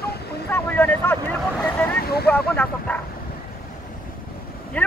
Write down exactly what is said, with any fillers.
군사훈련에서 일본 배제를 요구하고 나섰다.